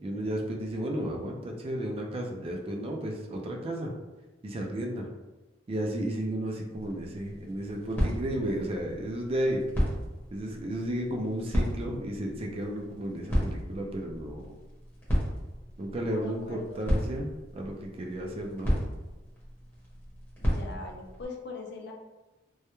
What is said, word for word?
Y uno ya después dice, bueno, aguanta, chévere, una casa. Ya después, no, pues otra casa. Y se arrienda. Y así, y sigue uno así como en ese, en ese, porque increíble, o sea, eso es de ahí. Eso, es- eso sigue como un ciclo y se, se queda uno como en esa película, pero no, nunca le da una importancia a lo que quería hacer, ¿no? Ya, vale. Pues por ese lado.